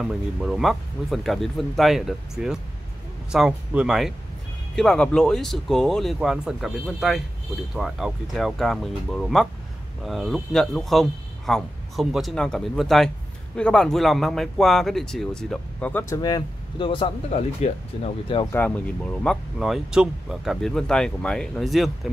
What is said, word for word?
mười nghìn mở đầu mắc với phần cảm biến vân tay ở đợt phía sau đuôi máy. Khi bạn gặp lỗi sự cố liên quan đến phần cảm biến vân tay của điện thoại Alcatel K mười nghìn Pro Max, à, lúc nhận lúc không, hỏng, không có chức năng cảm biến vân tay, vì các bạn vui lòng mang máy qua các địa chỉ của di động cao cấp chấm vn, chúng tôi có sẵn tất cả linh kiện trên Alcatel K mười nghìn Pro Max nói chung và cảm biến vân tay của máy nói riêng.